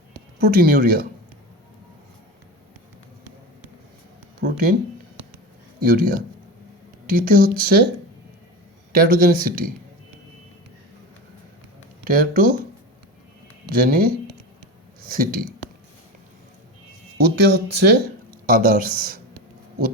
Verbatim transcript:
proteinuria, protein urea. টিতে হচ্ছে ট্যাটোজেনিসিটি, ট্যাটোজেনিসিটি। উতে হচ্ছে আদার্স,